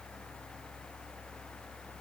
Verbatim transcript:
(no speech)